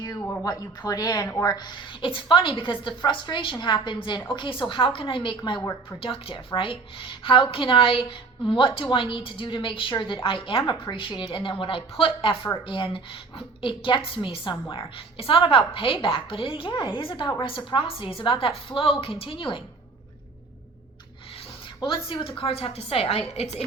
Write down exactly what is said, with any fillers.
you or what you put in. Or it's funny because the frustration happens in, okay, so how can I make my work productive, right? How can I, what do I need to do to make sure that I am appreciated? And then when I put effort in, it gets me somewhere. It's not about payback, but it, yeah, it is about reciprocity. It's about that flow continuing. Well, let's see what the cards have to say. I, it's